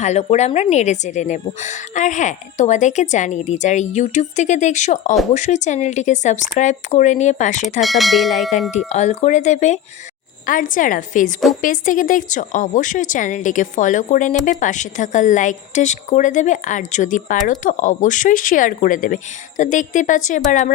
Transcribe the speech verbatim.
ভালো করে আমরা নেড়ে চেড়ে নেব। আর হ্যাঁ, তোমাদেরকে জানিয়ে দিই, যারা ইউটিউব থেকে দেখছো অবশ্যই চ্যানেলটিকে সাবস্ক্রাইব করে নিয়ে পাশে থাকা বেল আইকনটি অল করে দেবে। আর যারা ফেসবুক পেজ থেকে দেখছো অবশ্যই চ্যানেলটিকে ফলো করে নেবে, পাশে থাকা লাইকটা করে দেবে, আর যদি পারো তো অবশ্যই শেয়ার করে দেবে। তো দেখতে পাচ্ছ এবার আমরা